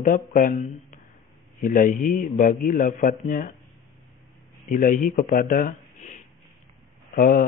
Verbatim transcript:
Ucapkan ilaihi bagi lafadznya ilaihi kepada uh,